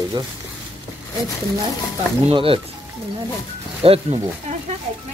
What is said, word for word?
Et bunlar. Bunlar et. Bunlar et. Et mi bu? Aha, ekmek.